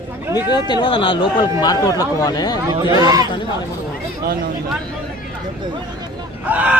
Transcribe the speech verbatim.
మీకు తెలియదు నా లోపలికి మార్కెట్లోకి పోవాలి.